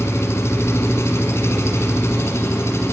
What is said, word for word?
(no speech)